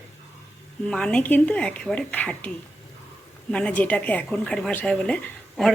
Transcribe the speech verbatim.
মানে কিন্তু একেবারে খাঁটি, মানে যেটাকে এখনকার ভাষায় বলে